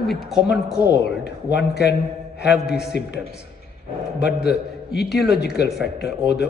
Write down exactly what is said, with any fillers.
With common cold, one can have these symptoms, but the etiological factor or the